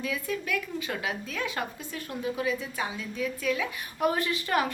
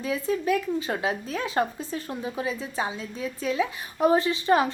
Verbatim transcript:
দিয়েছি baking soda দিয়ে সব কিছু সুন্দর করে যে চালনি দিয়ে চেলে অবশিষ্ট অংশ